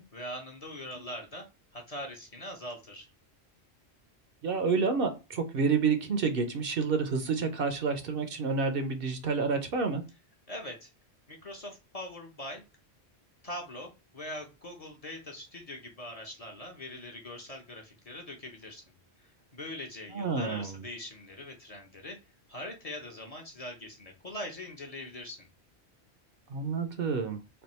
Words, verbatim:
ve anında uyarılar da hata riskini azaltır. Ya öyle ama çok veri birikince geçmiş yılları hızlıca karşılaştırmak için önerdiğin bir dijital araç var mı? Evet, Microsoft Power B I, Tableau veya Google Data Studio gibi araçlarla verileri görsel grafiklere dökebilirsin. Böylece yıllar arası Hmm. değişimleri ve trendleri harita ya da zaman çizelgesinde kolayca inceleyebilirsin. Anladım.